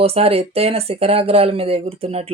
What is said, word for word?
ఓసారి ఎత్తైన శిఖరాగ్రాల మీద ఎగురుతున్నట్లు